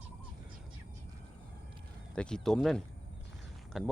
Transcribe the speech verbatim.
แต่ขี้ต้มนั่นขัน